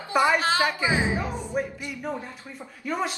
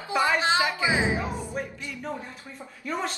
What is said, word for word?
Five seconds. No, wait, babe, no, not twenty-four. You know how much